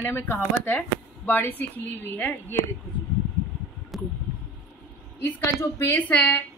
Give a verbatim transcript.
में कहावत है बाड़ी सी खिली हुई है। ये देखो जी, इसका जो बेस है